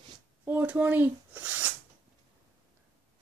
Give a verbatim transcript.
four twenty.